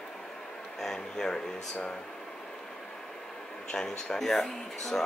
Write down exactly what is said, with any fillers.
and here is uh, Chinese guy. Yeah, so